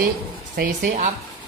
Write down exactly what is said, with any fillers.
xê xê ấp